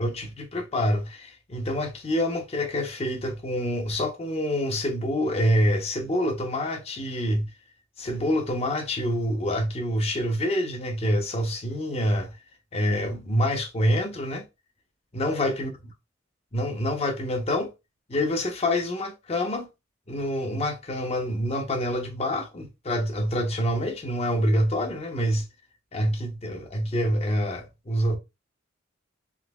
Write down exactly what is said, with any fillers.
É o tipo de preparo. Então aqui a moqueca é feita com só com cebo, é, cebola, tomate, cebola, tomate, o, o- aqui o cheiro verde, né? Que é salsinha, é, mais coentro, né? Não vai, pim- não, não vai pimentão. E aí você faz uma cama, no, uma cama na panela de barro, tra- tradicionalmente, não é obrigatório, né? Mas aqui, tem- aqui é, é, usa.